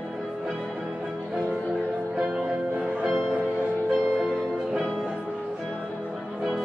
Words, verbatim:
(no speech)